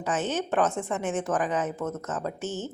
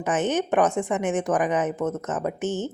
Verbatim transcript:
ఉంటాయి. ప్రాసెస్ అనేది త్వరగా అయిపోదు కాబట్టి